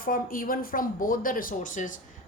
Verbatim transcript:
from even from both the resources,